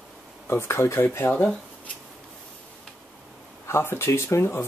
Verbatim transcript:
of cocoa powder, half a teaspoon of